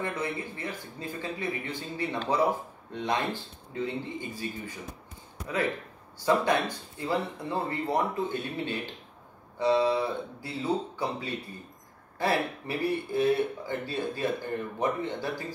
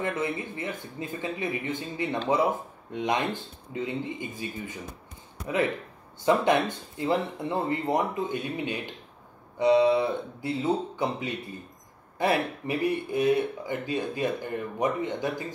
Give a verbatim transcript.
we are doing is we are significantly reducing the number of lines during the execution, right? Sometimes even you know, we want to eliminate uh, the loop completely, and maybe uh, the, the uh, what we other things